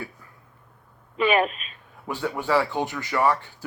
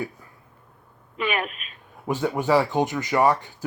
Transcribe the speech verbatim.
Yes. Was that was that a culture shock to